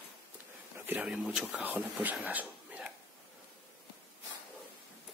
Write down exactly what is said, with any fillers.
No quiero abrir muchos cajones por si acaso.